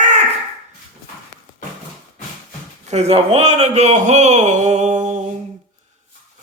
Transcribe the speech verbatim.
'Cause I wanna go home.